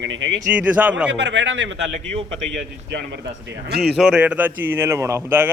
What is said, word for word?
ਨਹੀਂ ਹੈਗੀ ਚੀਜ਼ ਦੇ ਹਿਸਾਬ ਨਾਲ ਪਰ ਬੈੜਾਂ ਦੇ ਮੁਤਲਕ ਹੀ ਉਹ ਪਤਾ ਹੀ ਆ ਜਾਨਵਰ ਦੱਸਦੇ ਆ ਜੀ। ਸੋ ਰੇਟ ਦਾ ਚੀਜ਼ ਨੇ ਲਵਾਉਣਾ ਹੁੰਦਾ ਹੈਗਾ।